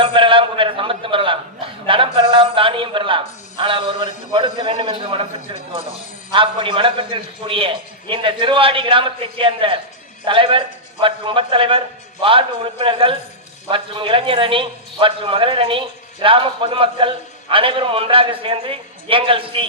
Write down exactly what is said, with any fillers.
பெறலாம், குபேர சம்பத்தம் பெறலாம், தனம் பெறலாம், தானியம் பெறலாம். ஆனால் ஒருவருக்கு கொடுக்க வேண்டும் என்று மனப்பெற்றிருக்க வேண்டும். அப்படி மனப்பெற்றிருக்கக்கூடிய இந்த திருவாடி கிராமத்தைச் சேர்ந்த தலைவர் மற்றும் உபத்தலைவர், வார்டு உறுப்பினர்கள் மற்றும் இளைஞர் அணி மற்றும் மகளிர் அணி, கிராம பொதுமக்கள் அனைவரும் ஒன்றாக சேர்ந்து எங்கள் ஸ்ரீ